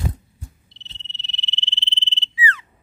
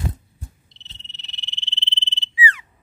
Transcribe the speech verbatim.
(no speech)